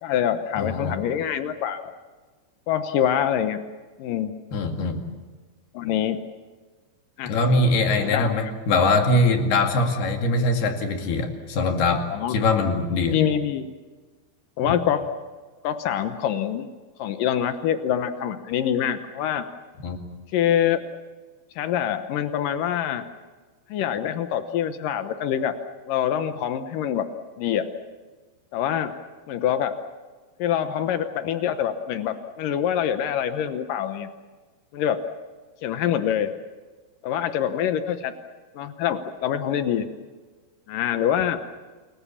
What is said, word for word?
ก็อาจจะแบบถามเป็นคำถามง่ายๆมากกว่าก็ชีวะอะไรเงี้ยอืมอืมอืมวันนี้อ่ะแล้วมี เอ ไอ แนะนำไหมแบบว่าที่ดับชอบใช้ที่ไม่ใช่ ChatGPT อ่ะสำหรับดับอ๋อคิดว่ามันดีมีมีมีผมว่าก๊อกก๊อกสามของของอีลอนมัสก์ที่อีลอนมัสก์ทำอ่ะอันนี้ดีมากเพราะว่าคือแชทอ่ะมันประมาณว่าถ้าอยากได้คำตอบที่มันฉลาดแล้วก็ลึกอ่ะเราต้องพร้อมให้มันแบบดีอ่ะแต่ว่าเหมือนก๊อกอ่ะคือเราพร้อมไปแบบนิดเดียวแต่แบบเหมือนแบบมันรู้ว่าเราอยากได้อะไรเพิ่มหรือเปล่าอะไรเงี้ยมันจะแบบเขียนมาให้หมดเลยแต่ว่าอาจจะแบบไม่ได้ลึกเท่าแชทเนาะถ้าเราเราไม่พร้อมได้ดีอ่าหรือว่า